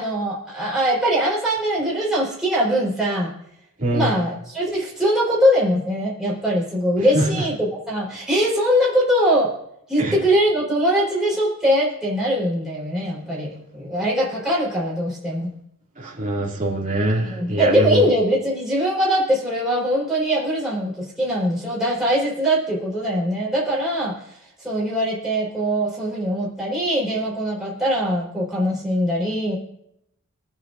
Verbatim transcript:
あの、ああ、やっぱりあのさんね、ルルーさんを好きな分さ、まあ、正直普通のことでもね、やっぱりすごい嬉しいとかさ、えー、そんなことを言ってくれるの友達でしょってってなるんだよね、やっぱり。あれがかかるからどうしても。ああ、そうね。うん、いやでもいいんだよ、別に自分がだってそれは本当にヤクルさんのこと好きなんでしょ、大切だっていうことだよね。だからそう言われてこうそういうふうに思ったり、電話来なかったらこう悲しんだり